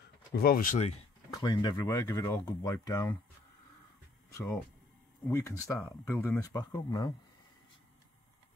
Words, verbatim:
We've obviously cleaned everywhere, give it all a good wipe down, so we can start building this back up now.